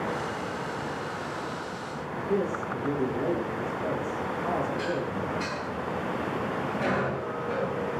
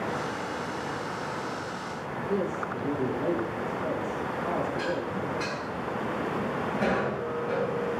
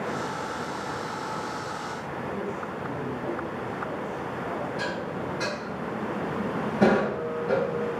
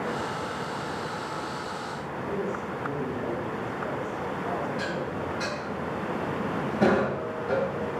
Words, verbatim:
Yes.